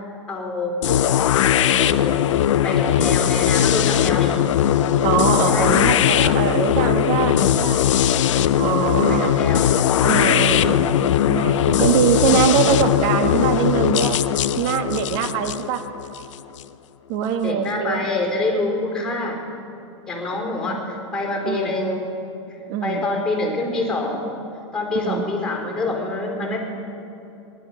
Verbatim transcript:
เอาไปแนวแนวในน้ำดูกับแนวนี้อ๋ออ๋อได้ได้อ๋อไปกับแนวก็ดีใช่ไหมได้ประสบการณ์ที่มาได้เงินเนี่ยหน้าเด็กหน้าไปใช่ปะหรือว่าเด็กหน้าไปจะได้รู้คุณค่าอย่างน้องหนูอ่ะไปมาปีหนึ่งไปตอนปีหนึ่งขึ้นปีสองตอนปีสองปีสามมันก็บอกมันมันไม่